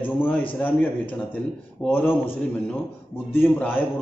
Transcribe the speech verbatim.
ജുമുഅ ഇസ്ലാമിക വീക്ഷണത്തിൽ ഓരോ മുസ്ലിമിനും ബുദ്ധിയും പ്രായപൂർത്തി